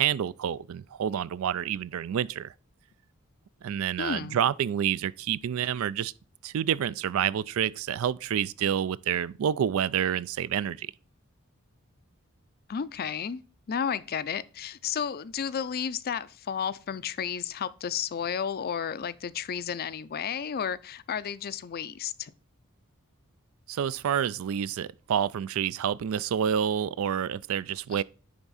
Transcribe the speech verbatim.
handle cold and hold on to water even during winter. And then uh, Hmm. dropping leaves or keeping them are just two different survival tricks that help trees deal with their local weather and save energy. Okay. Now I get it. So, do the leaves that fall from trees help the soil or like the trees in any way, or are they just waste? So, as far as leaves that fall from trees helping the soil, or if they're just wet,